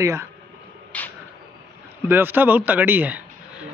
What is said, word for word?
व्यवस्था बहुत तगड़ी है।